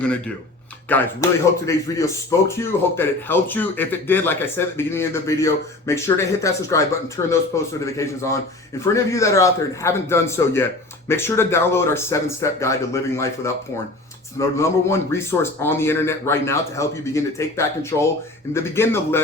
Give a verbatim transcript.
gonna do. Guys, really hope today's video spoke to you. Hope that it helped you. If it did, like I said at the beginning of the video, make sure to hit that subscribe button, turn those post notifications on. And for any of you that are out there and haven't done so yet, make sure to download our seven-step guide to living life without porn. It's the number one resource on the internet right now to help you begin to take back control and to begin to let